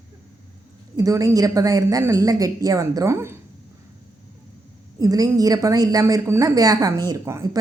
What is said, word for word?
இதோடையும் ஈரப்பதம் இருந்தால் நல்லா கெட்டியாக வந்துடும். இதுலேயும் ஈரப்பதம் இல்லாமல் இருக்கும்னா வேகாமே இருக்கும். இப்போ